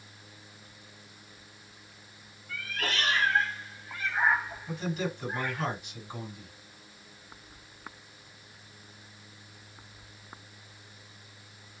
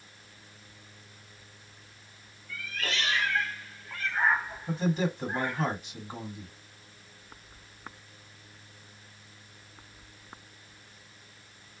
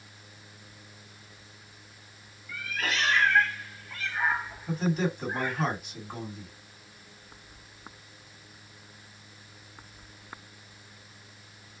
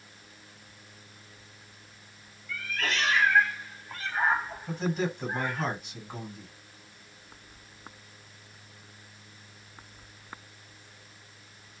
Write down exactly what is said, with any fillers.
At the depth of my heart, said Gondy.